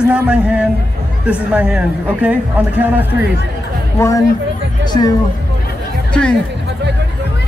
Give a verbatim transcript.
This is not my hand, this is my hand, okay? On the count of three. One, two, three.